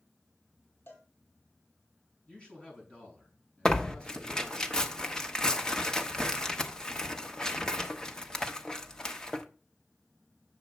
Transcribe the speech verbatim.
You shall have a dollar.